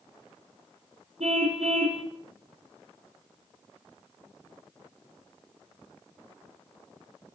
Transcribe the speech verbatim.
(no speech)